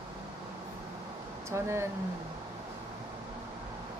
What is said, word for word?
저는